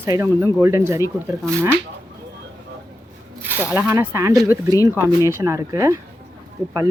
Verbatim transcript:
Side அவங்க வந்து golden zari கொடுத்துருக்காங்க. ஸோ அழகான சாண்டில் வித் க்ரீன் காம்பினேஷனாக இருக்குது. பல்லு